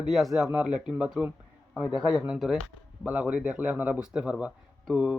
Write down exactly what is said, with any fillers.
দিয়ে আছে আপনার ল্যাট্রিন বাথরুম আমি দেখাই আপনার তোরে বালা করে দেখলে আপনারা বুঝতে পারবা। তো